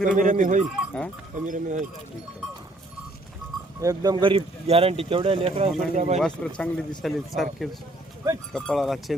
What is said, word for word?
एकदम गरीब गॅरंटी केवढ्या लेकरांसाठी चांगली दिसायली सारखेच कपाळाला